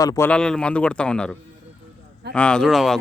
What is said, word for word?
వాళ్ళు పొలాలలో మందు కొడతా ఉన్నారు చూడవా